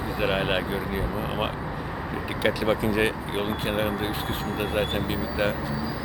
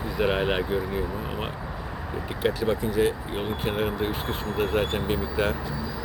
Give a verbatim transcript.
Yüzler hala görünüyor mu? Ama dikkatli bakınca yolun kenarında üst kısmında zaten bir miktar